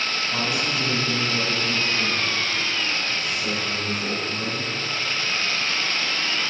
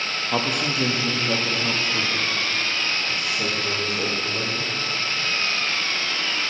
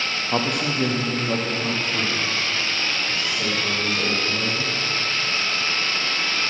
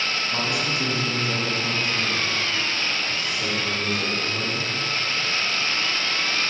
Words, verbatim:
opportunity in chapter twenty-three. So you want to read chapter twenty?